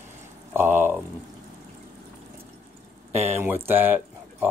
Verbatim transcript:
Um, and with that,